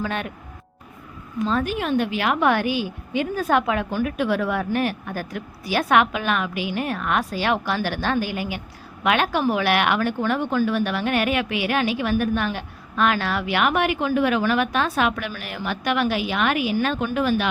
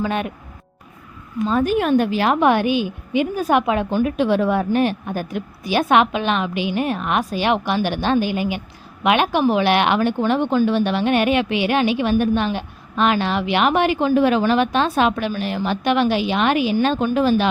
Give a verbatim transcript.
கிளம்பினார். மதியம் அந்த வியாபாரி விருந்து சாப்பாடை கொண்டுட்டு வருவார்னு அதை திருப்தியாக சாப்பிட்லாம் அப்படின்னு ஆசையாக உட்காந்துருந்தான் அந்த இளைஞன். வழக்கம் போல் அவனுக்கு உணவு கொண்டு வந்தவங்க நிறைய பேர் அன்னைக்கு வந்திருந்தாங்க. ஆனால் வியாபாரி கொண்டு வர உணவைத்தான் சாப்பிடணும்னு மற்றவங்க யார் என்ன கொண்டு வந்தாலும்